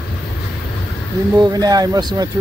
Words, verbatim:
You moving now, you must have went through